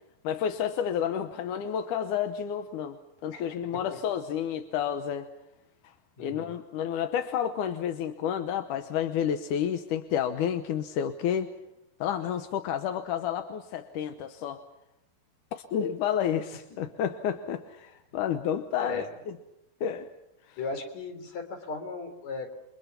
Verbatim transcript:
Mas foi só essa vez. Agora meu pai não animou a casar de novo, não. Tanto que hoje ele mora sozinho e tal, Zé. Ele não, Uhum. não animou. Eu até falo com ele de vez em quando, ah, pai, você vai envelhecer isso, tem que ter alguém que não sei o quê. Fala, ah, não, se for casar, vou casar lá para uns setenta só. Ele fala isso. Mano, então tá, né? É, eu acho que, de certa forma, é,